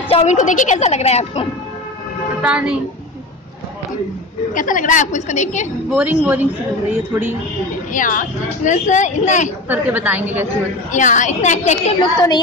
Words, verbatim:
Chowmein को देखिए कैसा लग रहा है आपको? पता नहीं कैसा लग रहा है आपको इसको देख के? बोरिंग बोरिंग सी लग रही है थोड़ी। या इतना करके बताएंगे कैसे। या इतना अट्रैक्टिव लुक तो नहीं